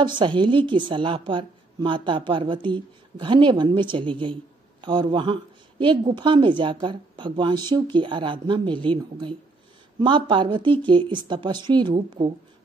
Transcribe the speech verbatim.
तब सहेली की सलाह पर माता पार्वती घने वन में चली गई और वहाँ एक गुफा में जाकर भगवान शिव की आराधना में लीन हो गई। माँ पार्वती के इस तपस्वी रूप को